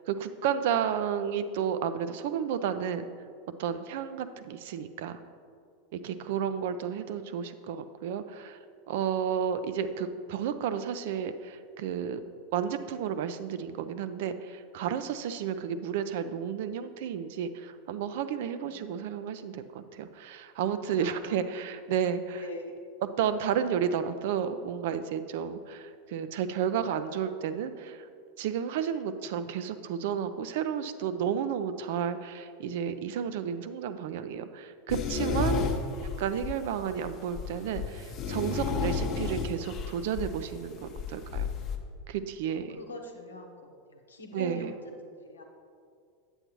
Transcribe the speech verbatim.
그 국간장이 또 아무래도 소금보다는 어떤 향 같은 게 있으니까 이렇게 그런 걸 좀 해도 좋으실 것 같고요. 어 이제 그 버섯가루 사실 그 완제품으로 말씀드린 거긴 한데 갈아서 쓰시면 그게 물에 잘 녹는 형태인지 한번 확인을 해 보시고 사용하시면 될 것 같아요. 아무튼 이렇게 네 어떤 다른 요리더라도 뭔가 이제 좀 그 잘 결과가 안 좋을 때는 지금 하시는 것처럼 계속 도전하고 새로운 시도 너무너무 잘 이제 이상적인 성장 방향이에요. 그치만 약간 해결 방안이 안 보일 때는 정석 레시피를 계속 도전해 보시는 건 어떨까요? 그 뒤에 그거 중요한 것 같아요. 기본이 네. 어쨌든 중요한